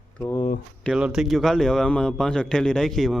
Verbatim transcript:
તો ટેલર થઈ ગયું ખાલી। હવે આમાં પાંચક ઠેલી રાખી